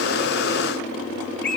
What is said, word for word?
(no speech)